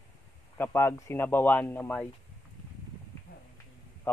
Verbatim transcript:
kapag sinabawan na may